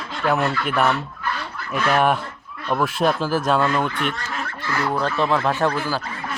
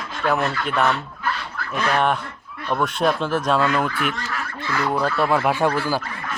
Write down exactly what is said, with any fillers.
কেমন কি দাম এটা অবশ্যই আপনাদের জানানো উচিত, কিন্তু ওরা তো আমার ভাষা বোঝে না।